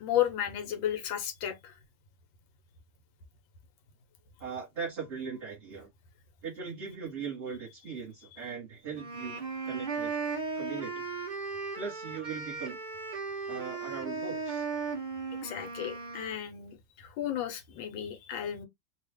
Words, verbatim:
more manageable first step. Uh, that's a brilliant idea. It will give you real world experience and help you connect with community. Plus, you will become uh, around books. Exactly. And who knows, maybe I'll